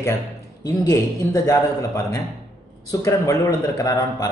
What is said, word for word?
இங்கே இந்த ஜாதகத்துல பாருங்க சுக்கிரன் வலுவிழந்திருக்கிறாரான்னு பாருங்க.